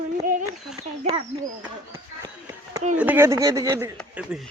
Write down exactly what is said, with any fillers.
এদিকে এদিকে এদিকে এদিকে